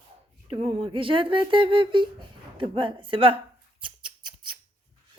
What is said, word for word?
Tu mama que já vai ter bebê. Tu fala, você vai.